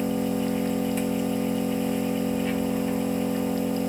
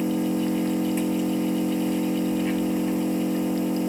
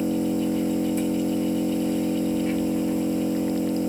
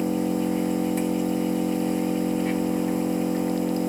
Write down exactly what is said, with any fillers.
(no speech)